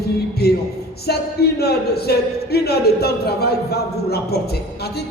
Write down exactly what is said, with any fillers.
Cette une heure de, cette une heure de temps de travail va vous rapporter.